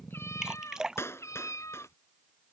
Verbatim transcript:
(no speech)